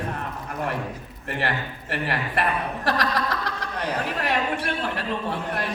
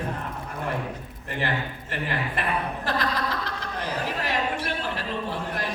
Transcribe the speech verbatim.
อร่อยเป็นไงเป็นไงแซ่บใช่เหรอที่แม่พูดเรื่องหอยนางรมเหรอ